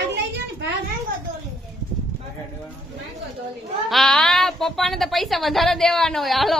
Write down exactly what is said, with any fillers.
હા પપ્પા ને તો પૈસા વધારે દેવાનો હોય. હાલો